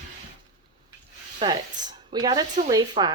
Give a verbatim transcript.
But we got it to lay flat.